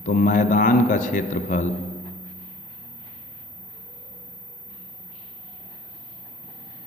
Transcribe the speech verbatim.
तो मैदान का क्षेत्रफल